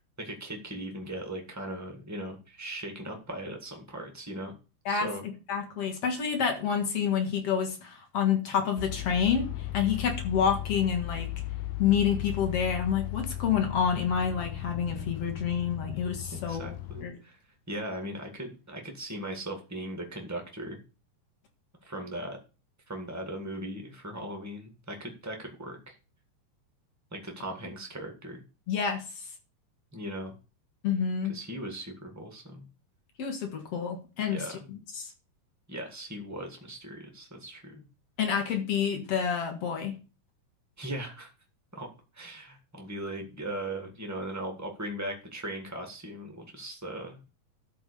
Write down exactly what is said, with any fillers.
like a kid could even get like kind of, you know, shaken up by it at some parts, you know? Yes, So, exactly. Especially that one scene when he goes on top of the train and he kept walking and like meeting people there. I'm like, what's going on? Am I like having a fever dream? Like it was so exactly. weird. Yeah, I mean, I could I could see myself being the conductor from that from that uh, movie for Halloween. That could that could work. Like the Tom Hanks character, Yes. you know, Mm-hmm. because he was super wholesome. He was super cool and Yeah. mysterious. Yes, he was mysterious. That's true. And I could be the boy. Yeah. I'll I'll be like, uh, you know, and then I'll I'll bring back the train costume. We'll just uh